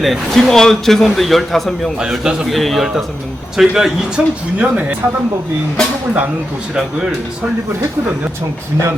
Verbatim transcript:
네, 지금 어 죄송합니다. 열다섯 명. 아, 열다섯 명. 예, 열다섯 명. 저희가 이천구 년에 사단법인 한국을 나눈 도시락을 설립을 했거든요. 이천구 년에